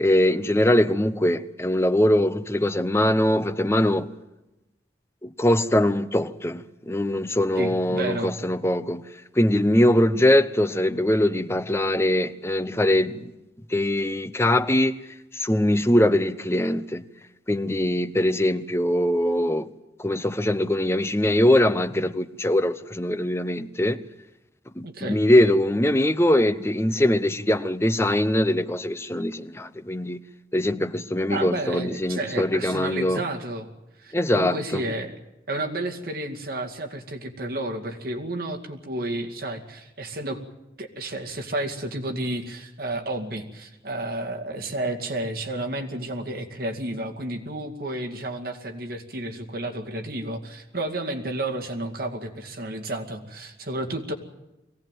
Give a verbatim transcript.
E in generale comunque è un lavoro, tutte le cose a mano, fatte a mano, costano un tot, non, non sono, sì, non costano poco. Quindi il mio progetto sarebbe quello di parlare, eh, di fare dei capi su misura per il cliente. Quindi per esempio, come sto facendo con gli amici miei ora, ma gratuito, cioè ora lo sto facendo gratuitamente, okay. Mi vedo con un mio amico e de- insieme decidiamo il design delle cose che sono disegnate. Quindi per esempio a questo mio amico ah, sto, beh, disegn- cioè, sto ricamando... Esatto. Sì, è, è una bella esperienza sia per te che per loro, perché uno tu puoi, sai, essendo, cioè, se fai questo tipo di eh, hobby, eh, se c'è, c'è una mente, diciamo, che è creativa, quindi tu puoi, diciamo, andarti a divertire su quel lato creativo, però ovviamente loro hanno un capo che è personalizzato, soprattutto